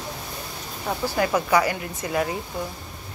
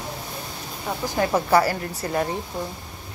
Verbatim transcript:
Tapos may pagkain rin sila rito.